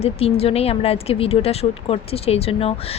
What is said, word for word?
যে তিনজনেই আমরা আজকে ভিডিওটা শ্যুট করছি, সেই জন্য